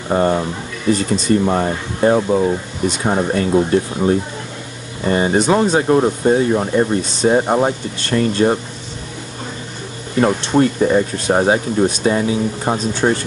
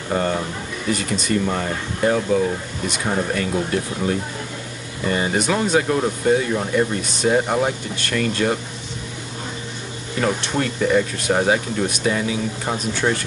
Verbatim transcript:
Um, as you can see, my elbow is kind of angled differently. And as long as I go to failure on every set, I like to change up, you know, tweak the exercise. I can do a standing concentration